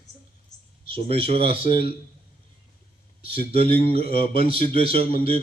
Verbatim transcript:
सोमेश्वर असेल, सिद्धलिंग बनसिद्धेश्वर मंदिर